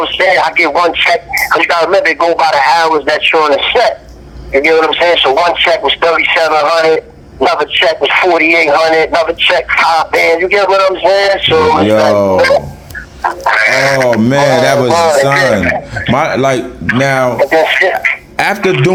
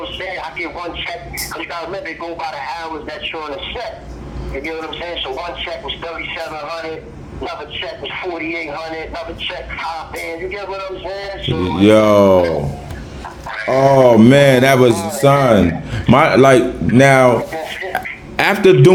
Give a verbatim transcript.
set, I get one check. Because you got to remember, it go by the hours that you're on the set. You get what I'm saying? So one check was thirty-seven hundred dollars, another check was forty-eight hundred dollars, another check five bands. You get what I'm saying? So yo. Oh man, that was son. My like now after doing